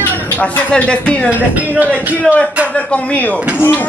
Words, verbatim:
Así es el destino, el destino de Chilo es perder conmigo.